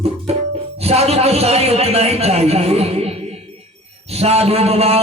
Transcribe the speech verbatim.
साधु को सारी उतना ही चाहिए। साधु बाबा